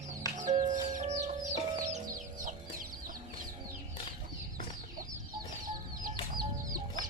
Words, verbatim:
(no speech)